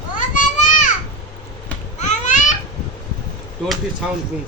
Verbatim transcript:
তোর দি সাউন্ড শুন